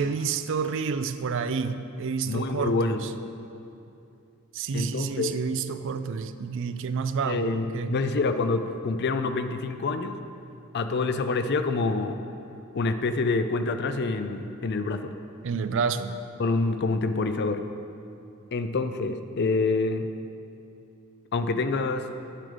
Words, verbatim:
He visto reels por ahí, he visto muy, muy buenos. cortos. Sí, sí, sí, Entonces, sí, he visto cortos. ¿Y qué, qué más va? ¿O eh, no qué? sé si era cuando cumplieron unos veinticinco años, a todos les aparecía como una especie de cuenta atrás en, en el brazo, En el brazo. con un, como un temporizador. Entonces, eh, aunque tengas